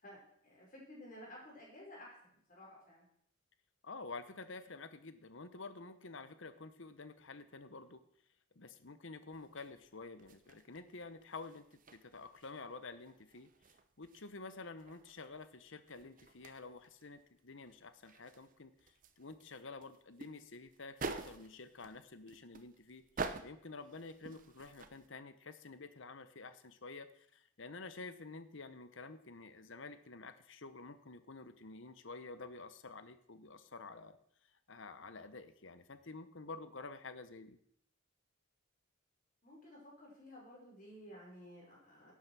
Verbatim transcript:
ففكرة إن أنا آخد أجازة أحسن بصراحة فعلًا. آه، وعلى فكرة ده هيفرق معاكِ جدًا، وأنتِ برضه ممكن على فكرة يكون في قدّامِك حل تاني برضه، بس ممكن يكون مُكلِّف شوية بالنسبة لِك، إن أنتِ يعني تحاولي إن أنتِ ت تتأقلمي على الوضع اللي أنتِ فيه، وتشوفي مثلًا وأنتِ شغالة في الشركة اللي أنتِ فيها لو حسيتِ إن أنتِ الدنيا مش أحسن حاجة، ممكن وأنتِ شغالة برضه تقدّمي الCV بتاعِك في أكتر من شركة على نفس الposition اللي أنتِ فيه، ويمكن ربنا يكرمِك وتروحي مكان تاني تحسّي إن بيئة العمل فيه أحسن شوية، لإن أنا شايف إن أنتِ يعني من كلامِك إن زمايلِك اللي معاكِ في الشغل ممكن يكونوا روتينيين شوية، وده بيأثّر عليكِ وبيأثّر على آآ على أدائِك يعني، فأنتِ ممكن برضه تجرّبي حاجة زي دي. ممكن أفكّر فيها برضه دي يعني أ